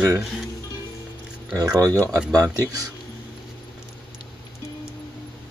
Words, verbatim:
el rollo Advantix.